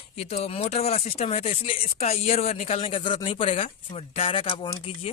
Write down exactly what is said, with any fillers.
ये तो मोटर वाला सिस्टम है, तो इसलिए इसका ईयर वायर निकालने का जरूरत नहीं पड़ेगा। इसमें डायरेक्ट आप ऑन कीजिए।